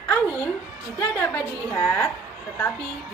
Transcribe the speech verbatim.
Angin tidak dapat dilihat, tetapi